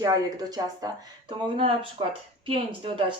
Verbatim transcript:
jajek do ciasta, to można na przykład pięć dodać